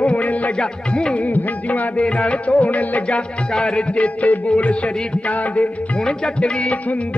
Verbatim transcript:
ਹੋਣ ਲੱਗਾ ਮੂੰਹ ਹੰਝੂਆਂ ਦੇ ਨਾਲ ਧੋਣ ਲੱਗਾ ਕਰ ਚੇਤੇ ਬੋਲ ਸ਼ਰੀਕਾਂ ਦੇ ਹੁਣ ਜੱਟ ਵੀ ਖੁੰਦ